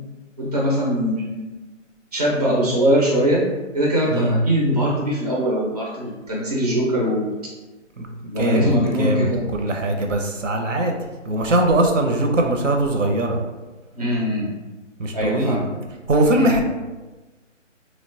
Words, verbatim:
وانت مثلا شاب او صغير شويه، كده كده انت مم. اكيد انبهرت بيه في الاول، او انبهرت بتمثيل الجوكر ونوعيته جامد مجنونه جامد كده. وكل حاجة، بس على العادي. ومشاهده أصلا الجوكر مشاهده صغيرة، امم. مش ايوه طويل. فاهم. هو فيلم